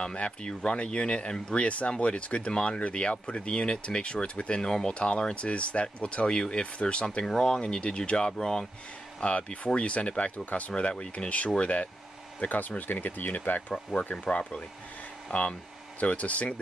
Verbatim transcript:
Um, after you run a unit and reassemble it, it's good to monitor the output of the unit to make sure it's within normal tolerances. That will tell you if there's something wrong and you did your job wrong uh, before you send it back to a customer. That way you can ensure that the customer is going to get the unit back pro working properly. Um, so it's a single